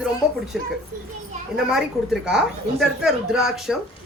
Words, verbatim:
ரொம்ப பிடிச்சிருக்கு. இந்த மாதிரி கொடுத்துருக்கா. இந்த இடத்துல ருத்ராட்சம்,